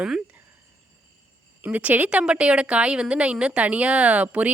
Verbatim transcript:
இந்த செடி தம்பட்டையோட காய் வந்து நான் இன்னும் தனியாக பொரி